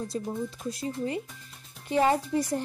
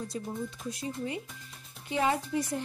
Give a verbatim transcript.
मुझे बहुत खुशी हुई कि आज भी